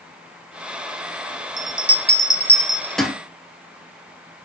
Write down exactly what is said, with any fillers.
(no speech)